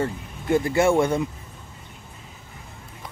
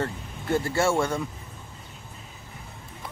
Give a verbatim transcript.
Good to go with them.